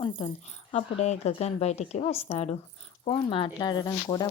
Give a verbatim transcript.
ఉంటుంది. అప్పుడే గగన్ బయటికి వస్తాడు. ఫోన్ మాట్లాడడం కూడా